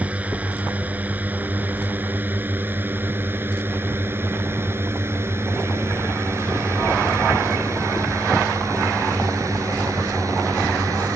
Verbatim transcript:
(no speech)